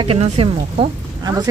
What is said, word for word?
Que no se mojó. Vamos a